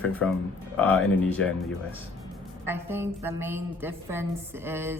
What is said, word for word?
from uh, Indonesia and the U S? I think the main difference is